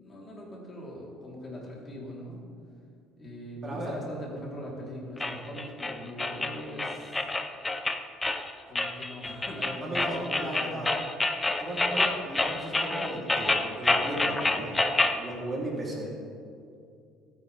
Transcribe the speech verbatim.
No, no lo encuentro como que atractivo, ¿no? Y me Pero a gusta ver, bastante, por ejemplo, las películas de cómics, pero los videojuegos como que no, la verdad bueno, no. la, la, Crash Bandicoot, la cosa está buena de que, que la Play cuatro, pues, lo jugué en mi P C